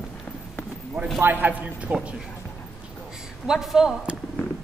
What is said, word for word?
What if I have you tortured? What for?